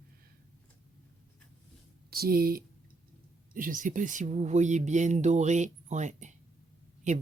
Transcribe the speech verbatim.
qui est, je sais pas si vous voyez bien, doré, ouais.